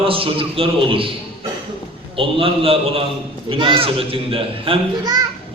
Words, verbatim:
Az çocukları olur. Onlarla olan münasebetinde hem